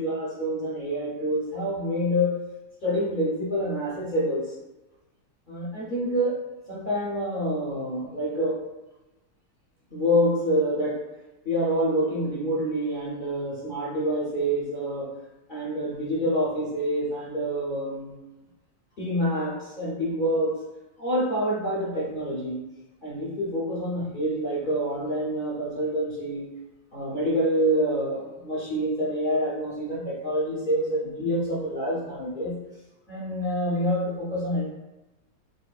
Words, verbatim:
Classrooms and A I tools have made uh, studying flexible and accessible. Uh, I think uh, sometime uh, like uh, works uh, that we are all working remotely and uh, smart devices uh, and uh, digital offices and um, team apps and teamworks all powered by the technology. And if we focus on here like uh, online uh, consultancy, uh, medical uh, machines and AI diagnosis and technology saves uh, millions of lives nowadays. And uh, we have to focus on